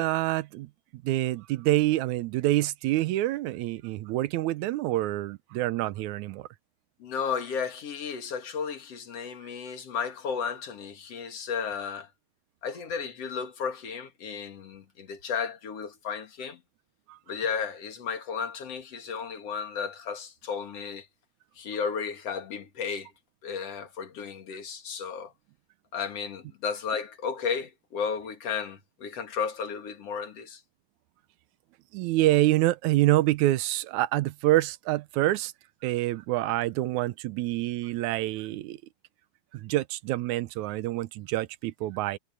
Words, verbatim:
But the did they? I mean, do they still here i- i- working with them, or they are not here anymore? No, yeah, he is. Actually, his name is Michael Anthony. He's uh I think that if you look for him in in the chat, you will find him. But yeah, it's Michael Anthony. He's the only one that has told me he already had been paid uh, for doing this. So I mean, that's like okay. Well, we can we can trust a little bit more on this. Yeah, you know, you know, because a- at the first, at first, uh, well, I don't want to be like judgmental. I don't want to judge people by